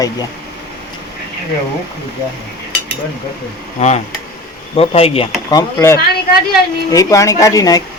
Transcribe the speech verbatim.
ગયા હા બફાઈ ગયા કમ્પ્લીટ એ પાણી કાઢી નાખ